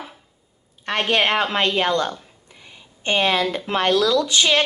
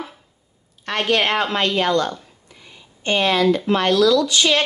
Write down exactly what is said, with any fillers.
I get out my yellow. And my little chick